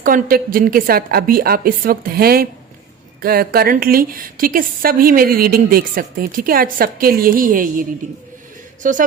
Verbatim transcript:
Contact जिनके साथ अभी आप इस वक्त हैं करंटली, ठीक है, सभी मेरी रीडिंग देख सकते हैं, ठीक है। आज सबके लिए ही है ये रीडिंग। सो सब